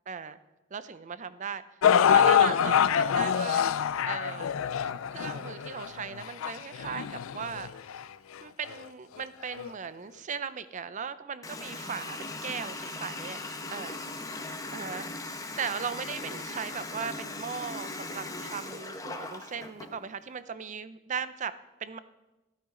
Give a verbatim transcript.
อา แล้วสิ่งที่มันทำได้ แต่ว่าเราต้องเข้าใจว่า เอ่อ เครื่องมือที่เราใช้นะมันจะคล้าย ๆ กับว่า มันเป็น มันเป็นเหมือนเซรามิกอะ แล้วก็มันก็มีฝาเป็นแก้วใส ๆ อะ เออ อะฮะ แต่เราไม่ได้เป็นใช้แบบว่าเป็นหม้อสำหรับทำขนมวุ้นเส้น นึกออกไหมคะ? ที่มันจะมีด้ามจับเป็น ม